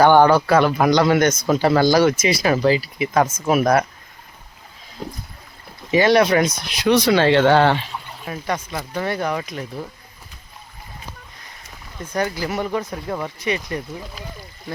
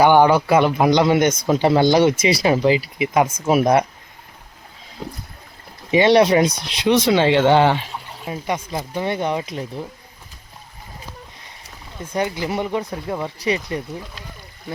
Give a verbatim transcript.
ఆడొక్కలు బండ్ల మీద వేసుకుంటా మెల్లగా వచ్చేసినాను బయటికి తడసకుండా. ఏం లే ఫ్రెండ్స్, షూస్ ఉన్నాయి కదా అంటే అసలు అర్థమే కావట్లేదు. ఈసారి గ్లింబల్ కూడా సరిగ్గా వర్క్ చేయట్లేదు.